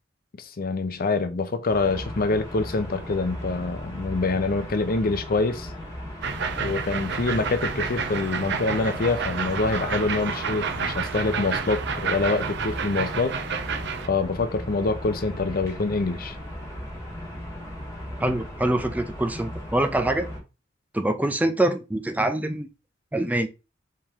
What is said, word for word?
بس يعني مش عارف، بفكر اشوف مجال الكول سنتر كده. انت يعني انا بتكلم انجليش كويس، وكان في مكاتب كتير في المنطقه اللي انا فيها، فالموضوع هيبقى حلو ان هو مش ايه مش هستهلك مواصلات ولا وقت كتير في المواصلات. فبفكر في موضوع الكول سنتر ده ويكون انجليش. حلو حلو فكره الكول سنتر. اقول لك على حاجه، تبقى كول سنتر وتتعلم الماني.